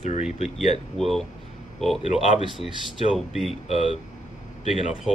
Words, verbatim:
three, but yet will, well, it'll obviously still be a big enough hole